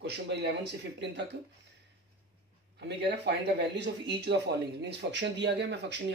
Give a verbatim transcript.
question number eleven से fifteen तक हमें कह रहा है find the values of each of the following, means function दिया गया, मैं फंक्शन